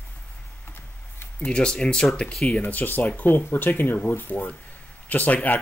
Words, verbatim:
you just insert the key, and it's just like, cool, we're taking your word for it. Just like